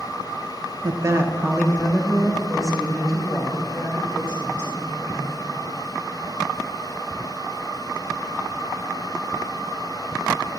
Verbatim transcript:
With that, Holly Haverhill is beginning to walk.